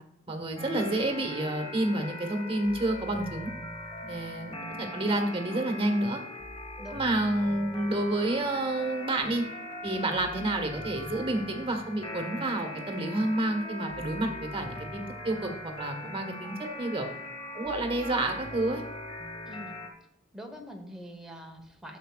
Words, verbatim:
Mọi người rất là dễ bị, ờ, tin vào những cái thông tin chưa có bằng chứng, nè có thể còn đi lan truyền đi rất là nhanh nữa. Nhưng Đúng. mà đối với, ơ, bạn đi, thì bạn làm thế nào để có thể giữ bình tĩnh và không bị cuốn vào cái tâm lý hoang mang khi mà phải đối mặt với cả những cái tin tức tiêu cực hoặc là có mang cái tính chất như kiểu cũng, gọi là, đe dọa các thứ ấy? Ừm, đối với mình thì, ờ, phải